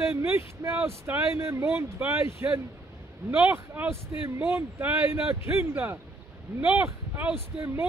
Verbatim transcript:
nicht mehr aus deinem Mund weichen, noch aus dem Mund deiner Kinder, noch aus dem Mund